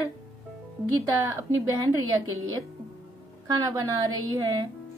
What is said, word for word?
गीता अपनी बहन रिया के लिए खाना बना रही है।